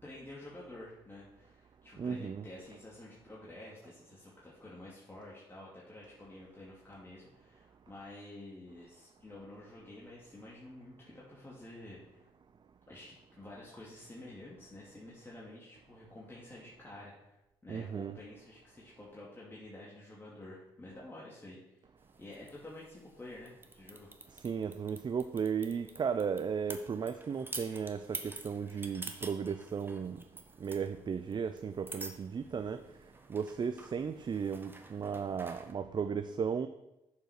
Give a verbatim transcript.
prender o jogador, né? Tipo, pra ele ter a Uhum. sensação de progresso, ter a sensação que tá ficando mais forte e tal, até pra, tipo, a gameplay não ficar mesmo. Mas, de novo, eu não joguei, mas imagino muito que dá pra fazer, acho que várias coisas semelhantes, né? Sem necessariamente, tipo, recompensa de cara, né? Uhum. Recompensa, acho que ser, tipo, a própria habilidade do jogador. Mas da hora isso aí. E é, é totalmente single player, né? Esse jogo. Sim, é totalmente single player. E, cara, é, por mais que não tenha essa questão de, de progressão meio R P G, assim, propriamente dita, né? Você sente uma, uma progressão